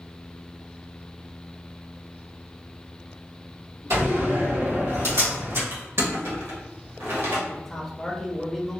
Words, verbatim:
Top's barking, we're being